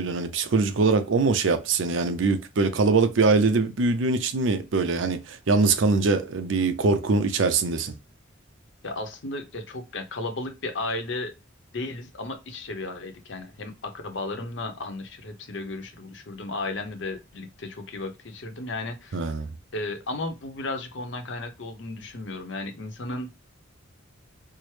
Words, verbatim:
Hani psikolojik olarak o mu şey yaptı seni? Yani büyük böyle kalabalık bir ailede büyüdüğün için mi böyle hani yalnız kalınca bir korku içerisindesin? Ya aslında ya çok yani kalabalık bir aile değiliz ama iç içe bir aileydik yani. Hem akrabalarımla anlaşır, hepsiyle görüşür, buluşurdum. Ailemle de birlikte çok iyi vakit geçirdim. Yani Yani. e, ama bu birazcık ondan kaynaklı olduğunu düşünmüyorum. Yani insanın